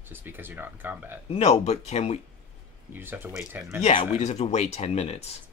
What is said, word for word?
just because you're not in combat. No, but can we... You just have to wait ten minutes. Yeah, then. we just have to wait ten minutes.